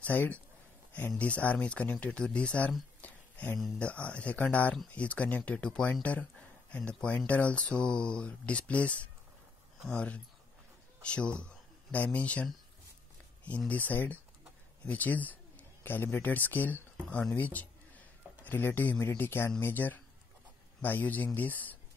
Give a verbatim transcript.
side, and this arm is connected to this arm, and the uh, second arm is connected to pointer, and the pointer also displays or show dimension in this side, which is calibrated scale on which relative humidity can measure by using this